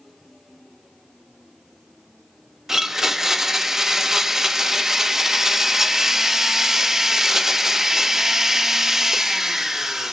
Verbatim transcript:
(no speech)